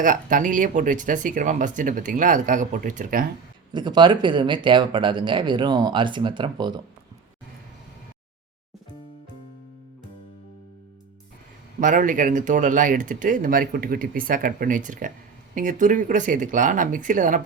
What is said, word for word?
தண்ணியிலேயே போட்டு வச்சுட்டா சீக்கிரமாக மசிச்சுட்டு பார்த்தீங்களா, அதுக்காக போட்டு வச்சுருக்கேன். இதுக்கு பருப்பு எதுவுமே தேவைப்படாதுங்க, வெறும் அரிசி மாத்திரம் போதும். மரவள்ளி கிழங்கு தோலெல்லாம் எடுத்துகிட்டு இந்த மாதிரி குட்டி குட்டி பீஸாக கட் பண்ணி வச்சுருக்கேன். நீங்கள் துருவி கூட சேர்த்துக்கலாம். நான் மிக்சியில் தானே